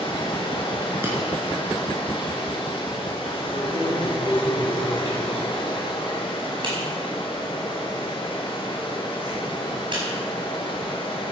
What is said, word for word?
(no speech)